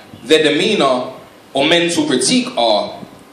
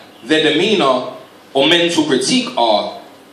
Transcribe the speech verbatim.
their demeanor or mental critique are